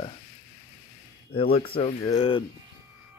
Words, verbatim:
It looks so good.